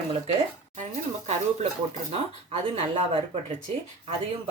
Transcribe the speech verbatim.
உங்களுக்கு பாருங்க நம்ம கருவேப்பிலை போட்டிருந்தோம், அது நல்லா வறுபட்டுருச்சு. அதையும்